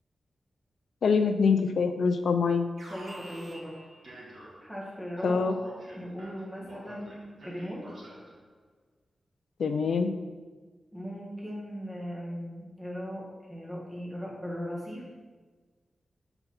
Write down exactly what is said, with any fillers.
كلم اتنين كفاية رزقة مية. خلينا خلينا برضه. حرف الراء. طب نقوله مثلا ريموت. تمام. ممكن آم، راء راء ايه راء الرصيف.